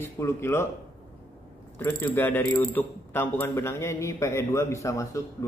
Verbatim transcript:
sepuluh kilo. Terus juga dari untuk tampungan benangnya ini P E dua bisa masuk